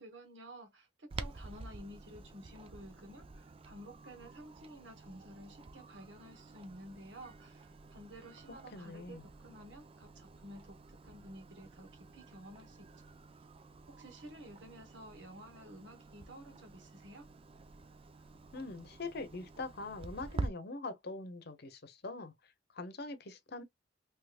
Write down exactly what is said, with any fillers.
그건요, 특정 단어나 이미지를 중심으로 읽으면 반복되는 상징이나 정사를 쉽게 발견할 수 있는데요. 반대로 신화가 그렇겠네. 다르게 접근하면 각 작품의 독특한 분위기를 더 깊이 경험할 수 있죠. 혹시 시를 읽으면서 영화나 음악이 떠오른 적 있으세요? 음, 시를 읽다가 음악이나 영화가 떠오른 적이 있었어. 감정이 비슷한